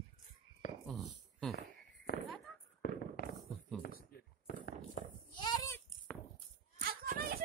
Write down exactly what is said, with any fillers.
Get it.